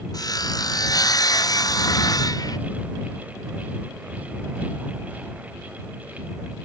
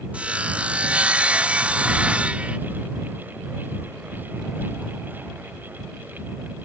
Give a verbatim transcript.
(no speech)